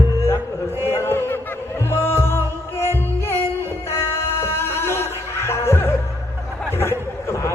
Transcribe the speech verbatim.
มองเย็นเย็นตา